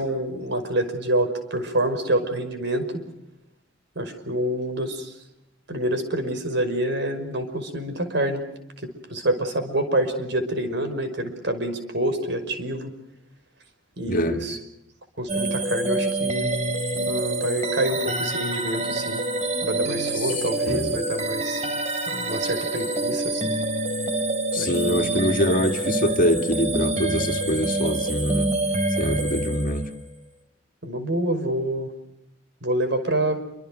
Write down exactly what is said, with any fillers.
um atleta de alta performance, de alto rendimento, acho que uma das primeiras premissas ali é não consumir muita carne, porque você vai passar boa parte do dia treinando, né, e tendo que estar bem disposto e ativo, e É. consumir muita carne, eu acho que uh, vai cair um pouco esse rendimento, assim, vai dar mais sono, talvez, vai dar mais uma certa preguiça, assim. Sim, eu acho que no geral é difícil até equilibrar todas essas coisas sozinho, né? Sem a ajuda de um médico. É uma boa, vou, vou levar pra,